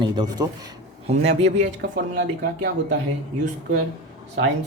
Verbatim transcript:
नहीं दोस्तों, हमने अभी अभी एच का फॉर्मूला देखा, क्या होता है यू स्क्वायर साइन